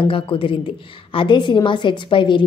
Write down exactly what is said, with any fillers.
కుదిరింది. అదే cinema sets పై వీరి